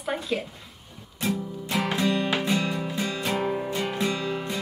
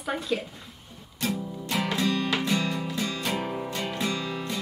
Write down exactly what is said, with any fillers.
like it.